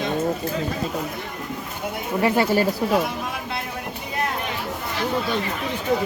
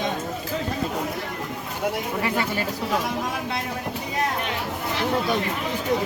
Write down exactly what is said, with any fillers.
ওটার সাইকেল এটা ছোট